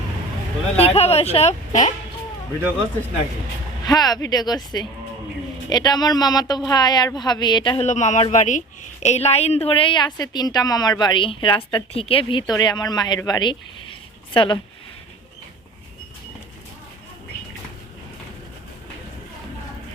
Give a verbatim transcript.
কি খবর সব? হ্যাঁ ভিডিও করছিস নাকি? হ্যাঁ ভিডিও করছি। এটা আমার মামাতো ভাই আর ভাবি, এটা হলো মামার বাড়ি। এই লাইন ধরেই আছে তিনটা মামার বাড়ি, রাস্তার থেকে ভিতরে আমার মায়ের বাড়ি। চলো